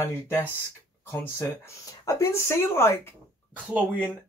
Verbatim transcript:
New desk concert. I've been seeing like Chloe and